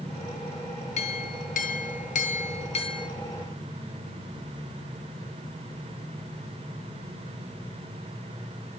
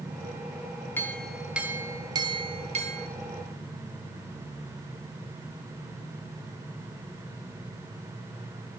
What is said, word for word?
(no speech)